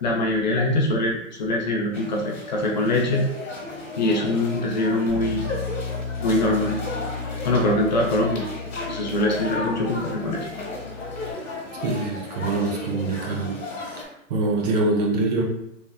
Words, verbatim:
La mayoría de la gente suele, suele desayunar con café, café con leche, y es un desayuno muy, muy normal. Bueno, creo que en toda Colombia se suele desayunar mucho con café con leche. ¿Y cómo lo vas a comunicar? Bueno, digamos, donde yo